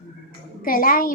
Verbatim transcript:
Kala